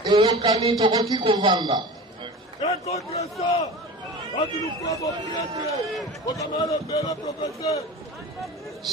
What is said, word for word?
Et au canito qui kovanga. Et contre ça, quand nous frappons au pied, on a mal à faire la professeur.